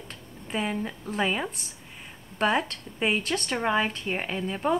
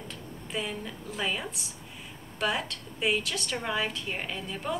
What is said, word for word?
than Lance, but they just arrived here and they're both